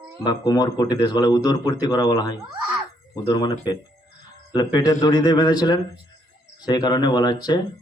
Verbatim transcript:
বা কোমর কোটি দেশ বলে, উদর পূর্তি করা বলা হয়। উদর মানে পেট, তাহলে পেটের দড়ি দিয়ে বেঁধেছিলেন, সেই কারণে বলা হচ্ছে